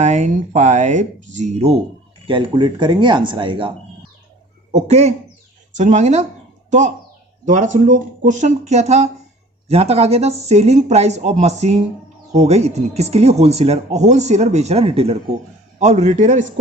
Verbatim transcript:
Nine five zero calculate करेंगे answer आएगा। Okay समझ में आ गया ना। तो दोबारा सुन लो, क्वेश्चन क्या था, जहां तक आ गया था सेलिंग प्राइस ऑफ मशीन हो गई इतनी, किसके लिए, होलसेलर, और होलसेलर बेच रहा है रिटेलर को, और रिटेलर इसको